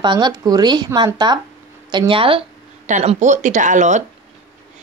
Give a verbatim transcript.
banget, gurih, mantap, kenyal, dan empuk, tidak alot.